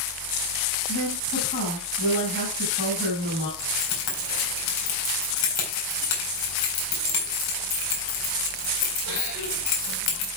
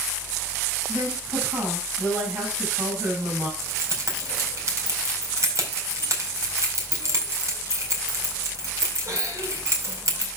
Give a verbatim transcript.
Then, Papa, will I have to call her Mama?